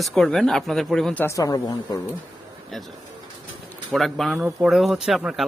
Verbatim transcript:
করবেন আপনাদের পরিবহন চার্জটা আমরা বহন করবো। প্রোডাক্ট বানানোর পরেও হচ্ছে আপনার